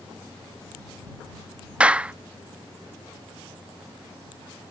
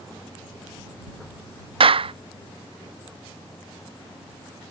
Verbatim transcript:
(no speech)